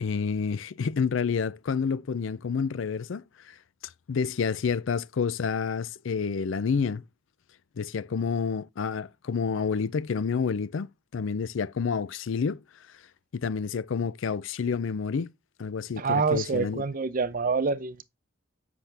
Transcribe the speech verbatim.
eh, en realidad cuando lo ponían como en reversa, decía ciertas cosas eh, la niña. Decía como, ah, como abuelita, quiero a mi abuelita. También decía como auxilio. Y también decía como que auxilio me morí. Algo así que era Ah, que o decía sea, la niña. cuando llamaba a la niña.